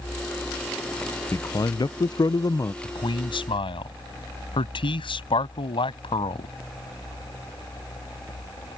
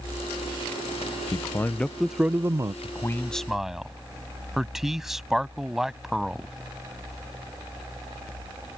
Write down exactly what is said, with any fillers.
He climbed up the throat of the monk. The queen smiled. Her teeth sparkled like pearls.